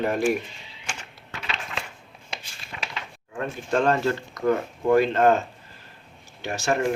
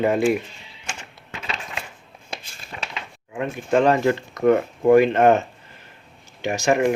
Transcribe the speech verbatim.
Dali. Sekarang kita lanjut ke poin A. Dasar